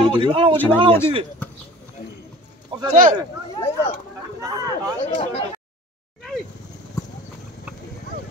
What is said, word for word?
দিবি